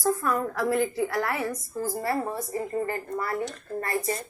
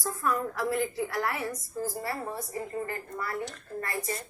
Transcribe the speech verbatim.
also found a military alliance whose members included Mali, Niger,